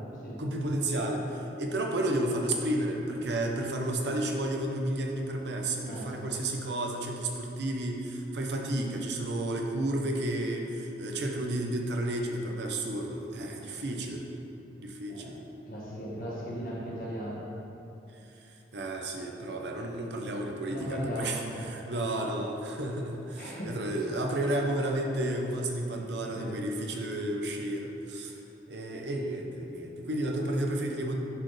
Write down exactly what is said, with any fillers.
con più potenziale, e però poi non glielo fanno esprimere, perché per fare uno stadio ci vogliono due milioni di permessi, per fare qualsiasi cosa, centri sportivi fai fatica, ci sono le curve che eh, cercano di diventare legge, per me è assurdo, è difficile, difficile. Classiche, classiche dinamiche italiane. Eh sì, però vabbè, non, non parliamo di Non politica, anche perché parliamo. no, no, apriremo veramente un vaso di Pandora di cui è difficile uscire. E, e niente, niente. Quindi la tua partita preferita di